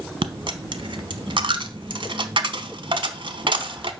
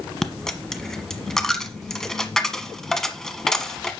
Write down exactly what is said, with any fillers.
(no speech)